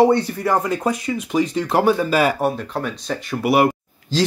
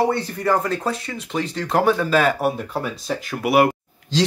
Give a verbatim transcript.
Always, if you do have any questions, please do comment them there on the comment section below.